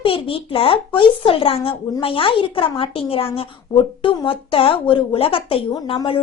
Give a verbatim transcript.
பேர் வீட்டுல பொய் சொல்றாங்க, உண்மையா இருக்கிற மாட்டேங்கிறாங்க. ஒட்டு மொத்த ஒரு உலகத்தையும் நம்மளோட